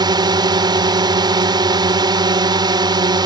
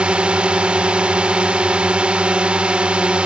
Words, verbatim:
(no speech)